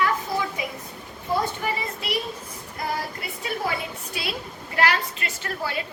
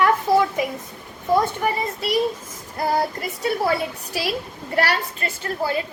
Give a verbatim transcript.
have four things. First one is the uh, crystal violet stain, Graham's crystal violet.